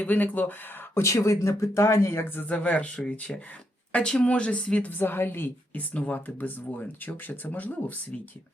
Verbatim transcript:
Виникло очевидне питання, як це завершуючи. А чи може світ взагалі існувати без воїн? Чи взагалі це можливо в світі?